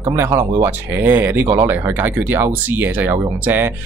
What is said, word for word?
咁你可能會話，切呢個攞嚟去解決啲歐斯嘢就有用啫。